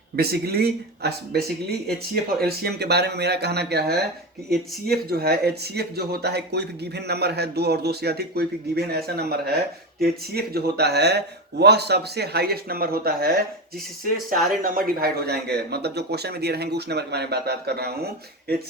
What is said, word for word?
Basically basically H C F और L C M के बारे में मेरा कहना क्या है कि एच सी एफ जो है एच सी एफ जो होता है कोई भी गिवन नंबर है, दो और दो से अधिक कोई भी गिवन ऐसा नंबर है, तो एच सी एफ जो होता है वह सबसे हाईएस्ट नंबर होता है जिससे सारे नंबर डिवाइड हो जाएंगे। मतलब जो क्वेश्चन में दिए रहेंगे उस नंबर के बारे में बात बात कर रहा हूँ। एच